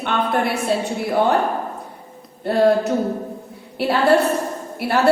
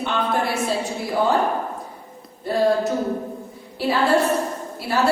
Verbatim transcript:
after a century or uh, two. In others, in other